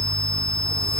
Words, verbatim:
(no speech)